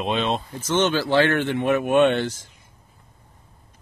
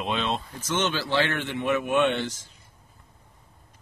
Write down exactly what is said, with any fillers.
Oil. It's a little bit lighter than what it was.